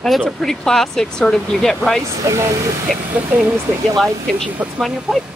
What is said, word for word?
And it's so. a pretty classic sort of, you get rice and then you pick the things that you like and she puts them on your plate.